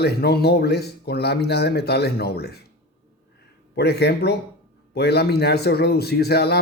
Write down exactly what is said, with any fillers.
no nobles con láminas de metales nobles. Por ejemplo, puede laminarse o reducirse a la